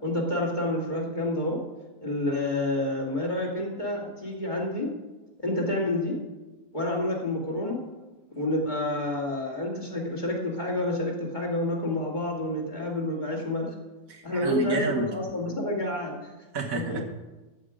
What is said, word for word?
وانت بتعرف تعمل الفراخ جامده اهو. ال- ما ايه رايك انت تيجي عندي، انت تعمل دي وانا اعمل لك المكرونه، ونبقى انت شارك- شاركت بحاجه وانا شاركت بحاجه، وناكل مع بعض ونتقابل ويبقى عيش وملح. احنا بنقول حل ده عيش وملح جامد. اصلا بس انا جعان.